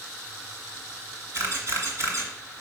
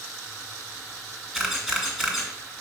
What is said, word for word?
(no speech)